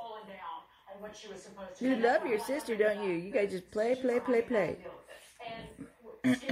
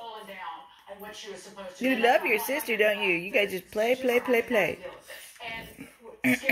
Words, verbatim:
You love your sister, don't you? You guys just play, play, play, play.